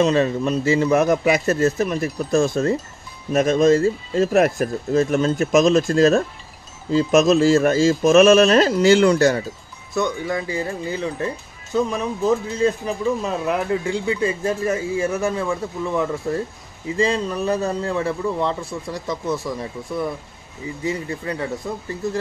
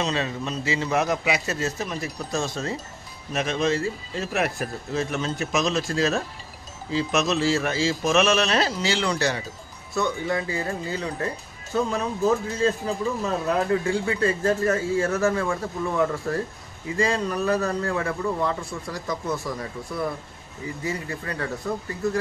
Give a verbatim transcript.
మన దీన్ని బాగా ఫ్రాక్చర్ చేస్తే మంచిగా కొత్త వస్తుంది. ఇది ఇది ఫ్రాక్చర్ ఇట్లా మంచి పగులు వచ్చింది కదా, ఈ పగులు ఈ ఈ పొరలలోనే నీళ్లు ఉంటాయి అన్నట్టు. సో ఇలాంటి నీళ్ళు ఉంటాయి. సో మనం బోర్ డ్రిల్ చేస్తున్నప్పుడు మన రాడ్ డ్రిల్ బిట్ ఎగ్జాక్ట్గా ఈ ఎర్రదాని మీద పడితే ఫుల్ వాటర్ వస్తుంది. ఇదే నల్లదాని మీద పడేటప్పుడు వాటర్ సోర్స్ అనేది తక్కువ వస్తుంది అన్నట్టు. సో దీనికి డిఫరెంట్ అట. So pink